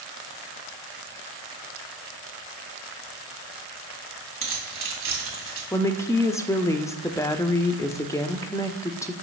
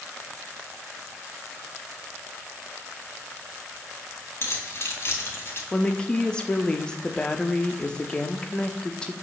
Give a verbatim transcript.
When the key is released, the battery is again connected to